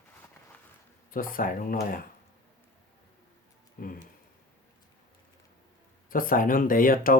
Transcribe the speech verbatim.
สดใสลงหน่อยà ừ. Sốt xài nôn để cho trâu